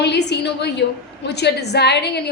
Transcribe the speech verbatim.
only seen over here, which you're desiring and